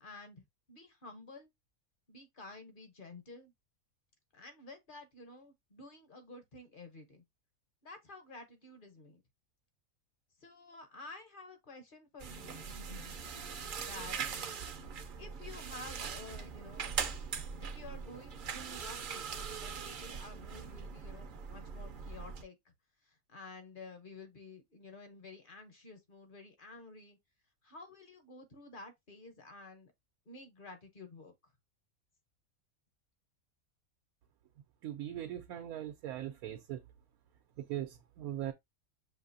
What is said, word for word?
and be humble, be kind, be gentle, and with that, you know, doing a good thing every day. That's how gratitude is made. So, I have a question for you that if you have, uh, you know, if you are going through one thing when people are known will be, you know, much more chaotic and uh, we will be, you know, in very anxious mood, very angry, how will you go through that phase and make gratitude work? To be very frank, I'll say I'll face it because when